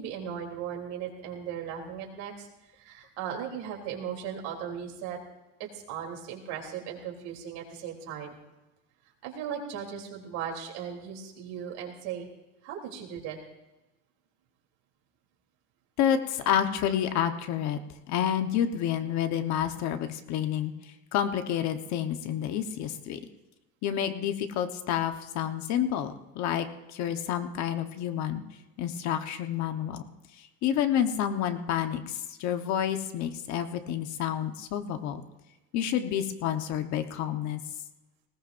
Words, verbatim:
be annoyed one minute and they're laughing at next. Uh, like you have the emotion auto reset. It's honest, impressive, and confusing at the same time. I feel like judges would watch and use you and say, "How did you do that?" That's actually accurate, and you'd win with a master of explaining complicated things in the easiest way. You make difficult stuff sound simple, like you're some kind of human instruction manual. Even when someone panics, your voice makes everything sound solvable. You should be sponsored by calmness.